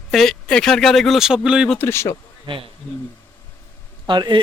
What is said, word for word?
এই এখানকার এগুলো সবগুলোই বত্রিশশো। হ্যাঁ। আর